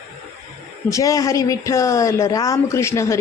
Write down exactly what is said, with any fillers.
Jai Hari Vitthal, Ramakrishna Hari.